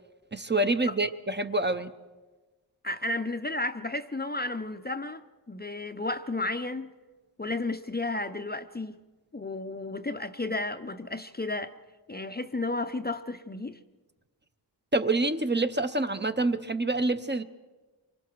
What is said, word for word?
السواري بالذات بحبه قوي. انا بالنسبه لي العكس، بحس ان هو انا ملزمه ب- بوقت معين، ولازم اشتريها دلوقتي و- وتبقى كده وما تبقاش كده. يعني بحس ان هو في ضغط كبير. طب قولي لي انت في اللبس اصلا عامه بتحبي بقى اللبس